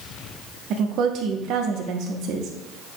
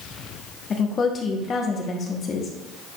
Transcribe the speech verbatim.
I can quote to you thousands of instances